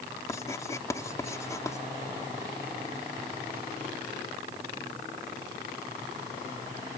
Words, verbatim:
(no speech)